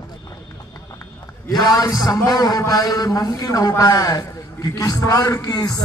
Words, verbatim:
ये आज संभव हो पाए, मुमकिन हो पाए कि किश्तवाड़ की